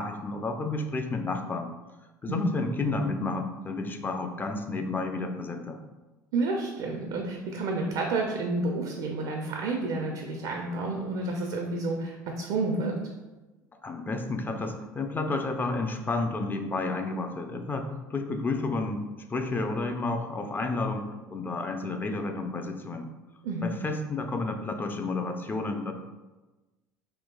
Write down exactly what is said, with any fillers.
Nachrichten oder auch im Gespräch mit Nachbarn. Besonders wenn Kinder mitmachen, dann wird die Sprache auch ganz nebenbei wieder präsenter. Ja, stimmt. Und wie kann man denn Plattdeutsch in Berufsleben oder in Verein wieder natürlicher einbauen, ohne dass es irgendwie so erzwungen wirkt? Am besten klappt das, wenn Plattdeutsch einfach entspannt und nebenbei eingebracht wird, etwa durch Begrüßungen, Sprüche oder eben auch auf Einladung oder einzelne Redewendungen bei Sitzungen. Bei Mhm. Festen, da kommen dann plattdeutsche Moderationen